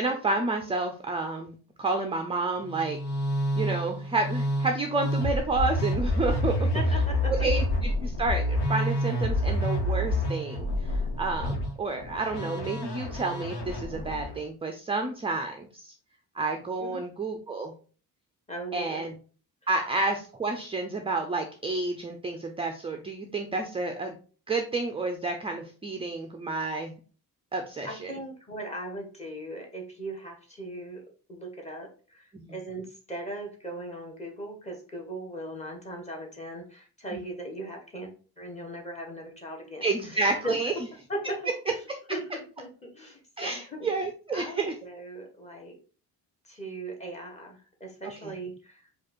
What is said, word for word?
And I find myself um, calling my mom, like, you know, have have you gone through menopause and what age did you start finding symptoms? And the worst thing, um, or I don't know, maybe you tell me if this is a bad thing, but sometimes I go on Google Oh yeah. and I ask questions about like age and things of that sort. Do you think that's a, a good thing, or is that kind of feeding my I obsession? think what I would do if you have to look it up is Mhm. instead of going on Google, because Google will nine times out of ten tell you that you have cancer and you'll never have another child again. Exactly. So Yes. I would go like to A I, Okay. especially